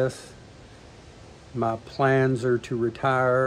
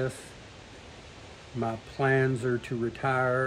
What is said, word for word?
My plans are to retire